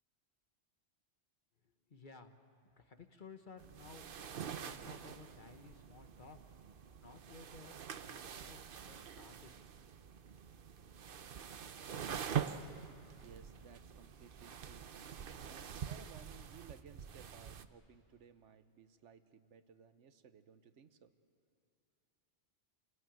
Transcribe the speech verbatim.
Yeah, traffic stories are now part of our daily small talk, not later, but starting. Yes, that's completely true. And tomorrow morning we'll again step out, hoping today might be slightly better than yesterday, don't you think so?